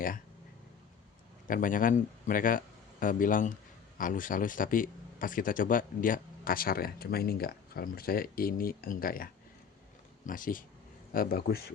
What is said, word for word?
ya. Kan banyak kan mereka uh, bilang halus-halus, tapi pas kita coba dia kasar ya. Cuma ini enggak. Kalau menurut saya ini enggak ya. Masih uh, bagus